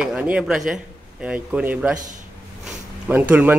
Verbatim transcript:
Ini airbrush ya, ya ikon airbrush mantul mantul.